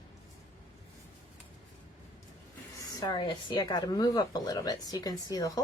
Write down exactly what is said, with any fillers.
Sorry, I see I got to move up a little bit so you can see the whole